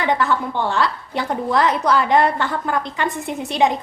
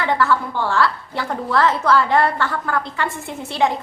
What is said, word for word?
ada tahap mempola, yang kedua itu ada tahap merapikan sisi-sisi dari